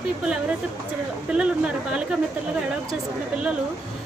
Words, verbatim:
people ఎవరైతే పిల్లలు ఉన్నారో బాలికా మిత్రులుగా అడాప్ట్ చేసుకున్న పిల్లలు